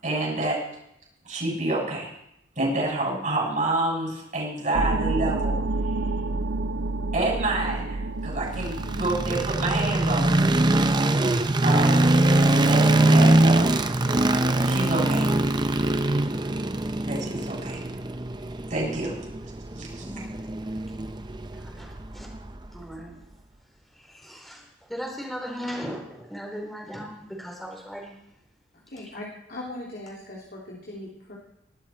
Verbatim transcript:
and that she'd be okay, and that her, her mom's anxiety level and mine, because I can't go up there and put my hands on her, she's okay. That she's okay. Thank you. All right. Did I see another hand? No, I didn't write down because I was writing. Okay, I, I wanted to ask us for continued